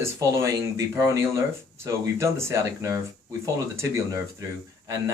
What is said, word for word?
is following the peroneal nerve. So we've done the sciatic nerve, we followed the tibial nerve through, and now